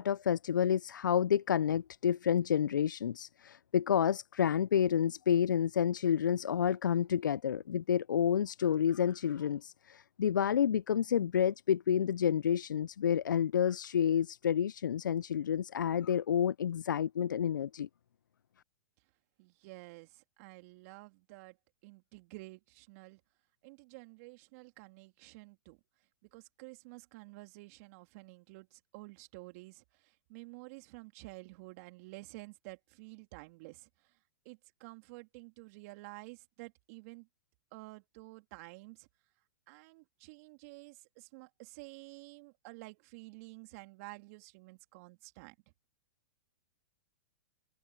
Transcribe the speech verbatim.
of festival is how they connect different generations, because grandparents, parents, and childrens all come together with their own stories and children's. Diwali becomes a bridge between the generations where elders chase traditions and childrens add their own excitement and energy. Yes, I love that integrational, intergenerational connection too. Because Christmas conversation often includes old stories, memories from childhood, and lessons that feel timeless. It's comforting to realize that even uh, though times and changes, sm- same uh, like feelings and values remains constant.